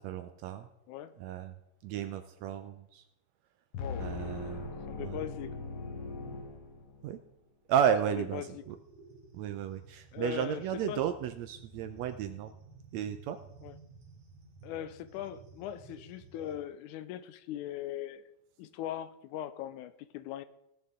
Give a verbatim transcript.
fait longtemps. Ouais. Euh, Game of Thrones. Oh. Euh, c'est des ouais. basiques. Oui. Ah ouais, ouais, les basiques. Oui, oui, oui. oui. Mais euh, j'en ai regardé d'autres, mais je me souviens moins des noms. Et toi? Ouais. Euh, je sais pas, moi c'est juste, euh, j'aime bien tout ce qui est histoire, tu vois, comme euh, Peaky Blinders.